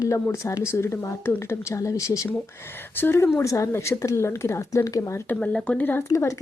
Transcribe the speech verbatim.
ఇలా మూడు సార్లు సూర్యుడు మారుతూ ఉండటం చాలా విశేషము. సూర్యుడు మూడు సార్లు నక్షత్రాల్లోనికి రాశుల్లోనికి మారటం వల్ల కొన్ని రాశుల వారికి